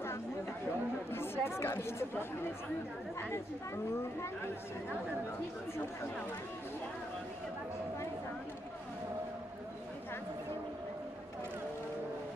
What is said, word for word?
Das ist jetzt gar nicht so flach. Mhm.